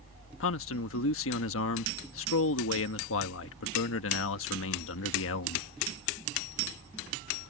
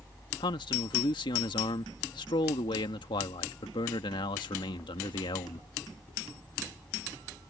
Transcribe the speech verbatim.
Coniston, with Lucy on his arm, strolled away in the twilight, but Bernard and Alice remained under the elm.